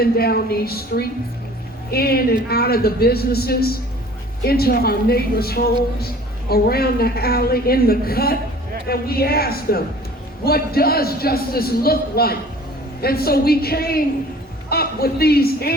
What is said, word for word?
down these streets, in and out of the businesses, into our neighbors' homes, around the alley, in the cut, and we asked them, what does justice look like? And so we came up with these